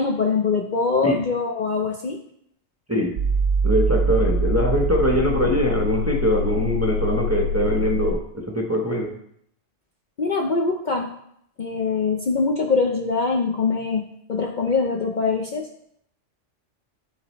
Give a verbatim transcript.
por ejemplo, de pollo sí. o algo así. Sí, exactamente. ¿Las has visto relleno por allí en algún sitio, algún venezolano que esté vendiendo ese tipo de comida? Mira, voy a buscar. Eh, siento mucha curiosidad en comer otras comidas de otros países.